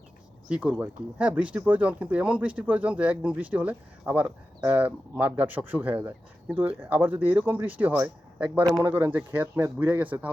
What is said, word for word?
কী করবো আর কি। হ্যাঁ, বৃষ্টির প্রয়োজন, কিন্তু এমন বৃষ্টির প্রয়োজন যে একদিন বৃষ্টি হলে আবার মাঠঘাট সব শুকিয়ে যায়। কিন্তু আবার যদি এরকম বৃষ্টি হয় একবারে মনে করেন যে ক্ষেত মেত বুড়ে গেছে, তাহলে